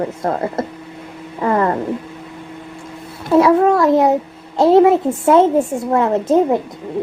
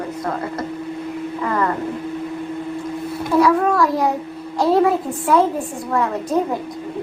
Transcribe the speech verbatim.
store. um, and overall, you know, anybody can say this is what I would do, but